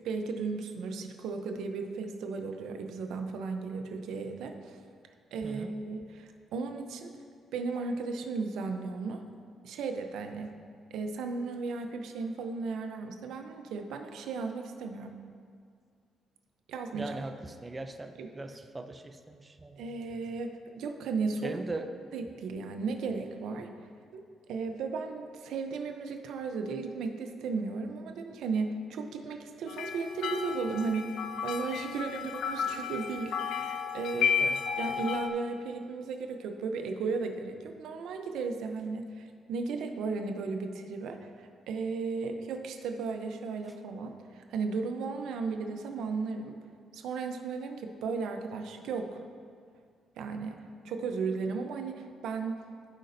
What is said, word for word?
Belki duymuşsundur, Sirkovaka diye bir festival oluyor. İbza'dan falan geliyor Türkiye'ye de. Hı Ee, hı. Onun için benim arkadaşım düzenliyor onu. Şey dedi hani, e, sen bunun V I P bir şeyini falan ayarlar mısın? Ben dedim ki ben bir şey yazmak istemiyorum. Yani Yazmayacağım. haklısın ya, gerçekten biraz fazla şey istemiş yani. Ee, yok hani sorun Benim de değil, değil yani, ne gerek var? Ee, ve ben sevdiğim bir müzik tarzı değil, gitmek de istemiyorum ama dedim ki hani çok gitmek istiyorsanız birlikte biz yazalım hani, Allah'a şükür hani durumumuz kötü değil. Ee, evet. Yani illa V I P'ye gitmemize gerek yok, böyle bir egoya da gerek yok, normal gideriz yani, ne gerek var hani böyle bir tribe. Ee, Yok işte böyle şöyle falan, hani durumu olmayan biri desem anlarım. Sonra en son dedim ki böyle arkadaşlık yok. Yani çok özür dilerim ama hani ben